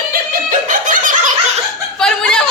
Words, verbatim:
पर मुझे